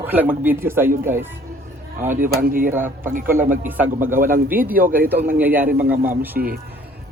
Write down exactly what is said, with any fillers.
Ako lang mag-video sa iyo guys. Uh, di ba ang hirap? Pag ikaw lang mag-isa gumagawa ng video, ganito ang nangyayari mga mamshi.